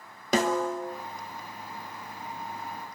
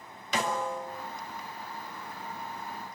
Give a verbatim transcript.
(no speech)